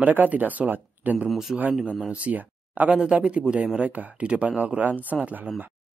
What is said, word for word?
Mereka tidak sholat dan bermusuhan dengan manusia. Akan tetapi tipu daya mereka di depan Al-Quran sangatlah lemah.